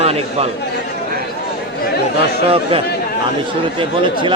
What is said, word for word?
ইকবাল। দর্শক, আমি শুরুতে বলেছিলাম